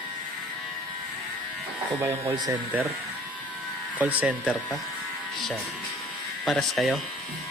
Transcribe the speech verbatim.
Ako ba yung call center? Call center ka? Siya. Pares kayo?